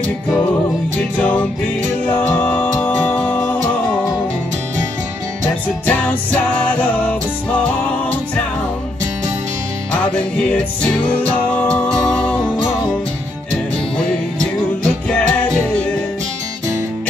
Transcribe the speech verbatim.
to go, you don't belong. That's the downside of a small town. I've been here too long. Any way you look at it,